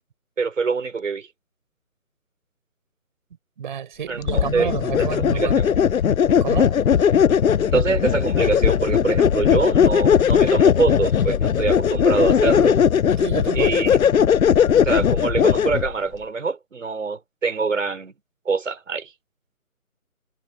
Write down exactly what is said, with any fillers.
pero fue lo único que vi. Vale, sí, la cámara Entonces, no esa falla, bueno, complicación. ¿cómo? Entonces, esa complicación, porque por ejemplo, yo no, no me tomo fotos, pues no estoy acostumbrado a hacerlo. Y, o sea, como le conozco la cámara como lo mejor, no tengo gran cosa ahí.